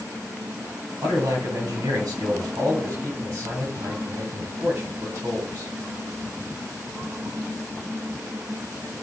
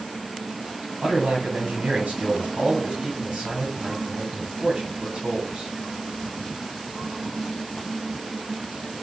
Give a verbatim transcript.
Utter lack of engineering skill in Hull was keeping the silent knight from making a fortune for its holders.